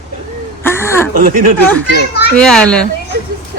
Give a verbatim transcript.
Yeah,